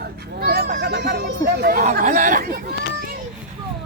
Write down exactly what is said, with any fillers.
Kaya takatakarmos na.